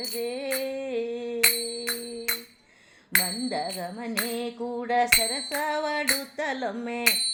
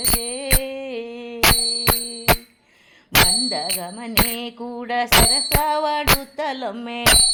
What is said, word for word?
ಮಂದಗಮನೆ ಕೂಡ ಸರಸವಾಡುತ್ತಲೊಮ್ಮೆ